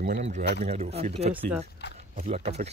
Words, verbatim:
When I'm driving, I don't feel okay, the fatigue stop. of lack of exercise.